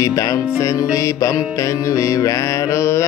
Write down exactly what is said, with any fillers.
We bounce and we bump and we rattle.